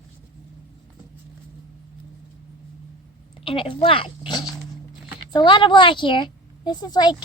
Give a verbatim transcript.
And it's black. It's a lot of black here. This is like